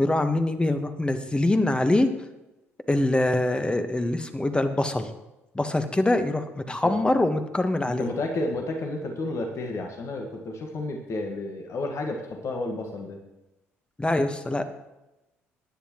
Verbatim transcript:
بيروحوا عاملين ايه بيها، بيروحوا منزلين عليه ال- اللي اسمه ايه ده، البصل. بصل كده يروح متحمر ومتكرمل انت عليه. متاكد متاكد اللي انت بتقوله ده بتهري؟ عشان انا كنت بشوف امي بت... اول حاجه بتحطها هو البصل ده. لا يا اسطى لا.